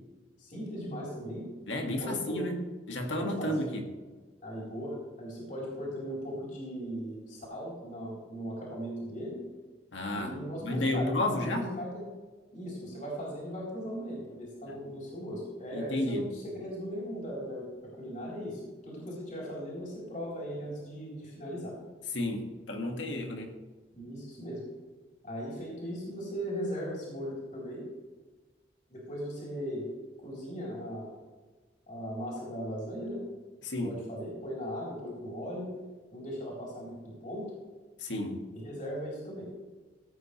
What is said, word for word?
Simples demais também. É bem Aí, facinho, pô, né? Já estava é anotando facinho. aqui. Aí, boa. Aí você pode pôr também um pouco de sal no, no acabamento dele e Ah, noz mas daí eu moscada. E provo assim você já? vai ter. Isso, você vai fazendo e vai provando ele, para ver se está no, no seu gosto. É, esse é um Entendi. dos segredos número um da, da, da culinária, é isso. Tudo que você estiver fazendo, você prova ele antes de, de finalizar. Sim, para não ter erro, né? Isso, isso mesmo. Aí, feito isso, você reserva esse molho também. Depois você cozinha a, a massa da lasanha, né? Igual eu te Sim, falei, põe na água, põe com óleo, não deixa ela passar muito do ponto sim. e reserva isso também.